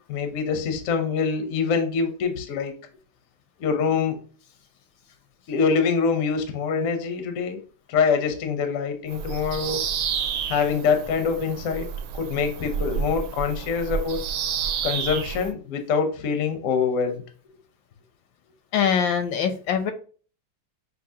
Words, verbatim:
Maybe the system will even give tips like your room your living room used more energy today. Try adjusting the lighting tomorrow. Having that kind of insight could make people more conscious about consumption without feeling overwhelmed. And if ever